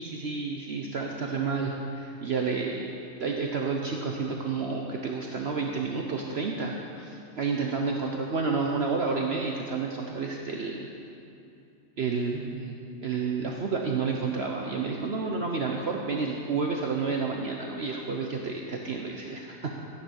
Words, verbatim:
Sí, sí, sí, está está re mal. Y ya le ahí ahí tardó el chico haciendo como, ¿qué te gusta, no? veinte minutos, treinta, ahí intentando encontrar, bueno, no, una hora, hora y media intentando encontrar este el el el la fuga y no la encontraba. Y él me dijo: "No, no, no, mira, mejor ven el jueves a las nueve de la mañana, ¿no? Y el jueves ya te te atiendo". Y así de